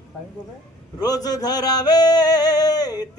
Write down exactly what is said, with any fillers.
रोज धरावे